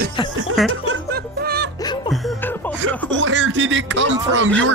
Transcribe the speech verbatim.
Where did it come from? You were